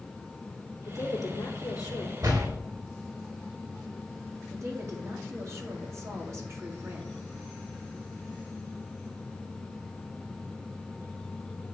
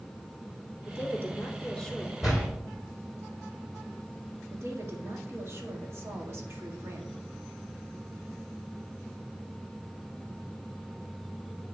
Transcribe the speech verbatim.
David did not feel sure. David did not feel sure that Saul was a true friend.